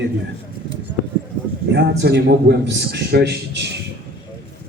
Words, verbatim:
Ja, co nie mogłem wskrzesić